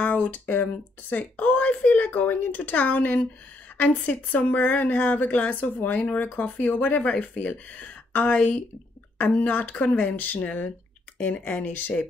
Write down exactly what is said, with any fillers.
out um, to say, oh, I feel like going into town and, and sit somewhere and have a glass of wine or a coffee or whatever I feel. I am not conventional in any shape